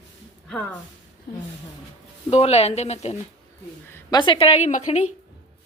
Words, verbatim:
ਹਾਂ ਦੋ ਲੈ ਆਂਦੇ ਮੈਂ ਤਿੰਨ। ਬਸ ਇੱਕ ਰਹਿ ਗਈ ਮੱਖਣੀ।